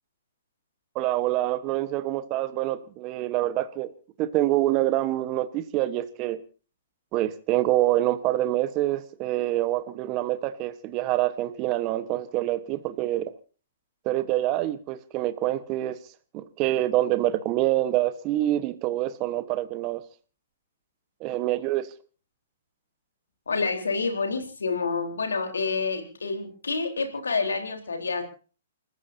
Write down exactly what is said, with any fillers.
Hola, hola Florencia, ¿cómo estás? Bueno, eh, la verdad que te tengo una gran noticia y es que pues tengo en un par de meses eh, voy a cumplir una meta que es viajar a Argentina, ¿no? Entonces te hablo de ti porque tú eres de allá y pues que me cuentes que, dónde me recomiendas ir y todo eso, ¿no? Para que nos eh, me ayudes. Hola, Isaí, buenísimo. Bueno, eh, ¿en qué época del año estarías?